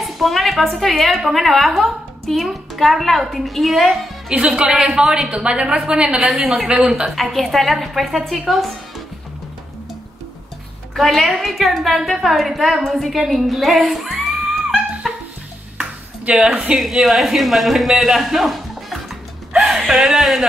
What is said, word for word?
Pónganle pausa a este video y pongan abajo Team Carla o Team Ide. Y sus colores favoritos, vayan respondiendo las mismas preguntas. Aquí está la respuesta, chicos. ¿Cuál es mi cantante favorito de música en inglés? Yo iba a decir, yo iba a decir Manuel Medrano. Pero no, no, no.